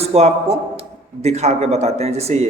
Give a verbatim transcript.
इसको आपको दिखा के बताते हैं। जैसे ये